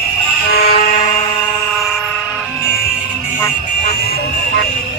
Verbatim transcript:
(no speech)